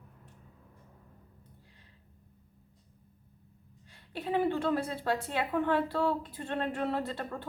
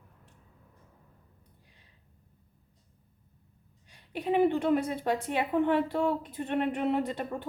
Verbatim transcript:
এখানে আমি দুটো মেসেজ পাচ্ছি। এখন হয়তো কিছু জনের জন্য যেটা প্রথম